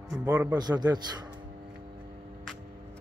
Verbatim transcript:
Borba za decu.